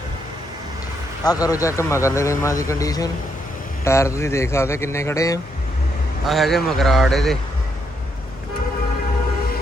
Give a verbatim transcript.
ਆ ਕਰੋ ਚੈੱਕ ਮਗਰਲੇ ਰਿਮਾਂ ਦੀ condition. Tyre ਤੁਸੀਂ ਦੇਖ ਸਕਦੇ ਕਿੰਨੇ ਖੜੇ ਆ। ਆ ਹੈਗੇ ਮਗਰਾੜ ਇਹਦੇ।